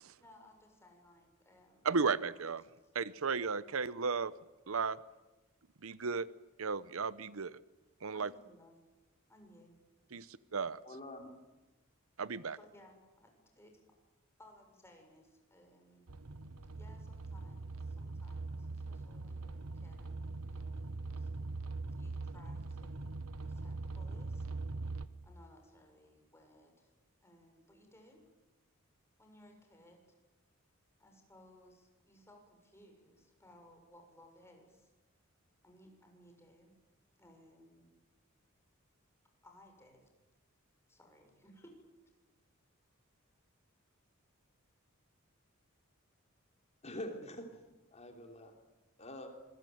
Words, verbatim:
I'll be right back, y'all. Hey, Trey, uh, K, Love, Live, be good. Yo, y'all be good. One life. Peace to God. I'll be back. But yeah, it, all I'm saying is, um, yeah, sometimes, sometimes, especially when you're a kid, and especially you so confused about what love is, and you and you do. Um, I did. Sorry. I ain't gonna lie. Uh,